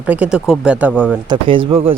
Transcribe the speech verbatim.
আপনি কিন্তু খুব ব্যথা পাবেন। তো ফেসবুক